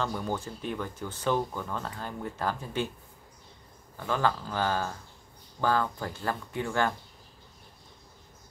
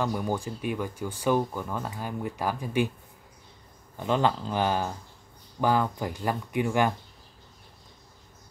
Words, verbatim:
mười một xăng ti mét và chiều sâu của nó là hai mươi tám xăng ti mét. Nó nặng là ba phẩy năm ki lô gam.